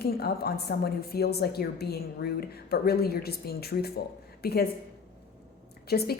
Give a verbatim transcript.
picking up on someone who feels like you're being rude, but really you're just being truthful. Because just because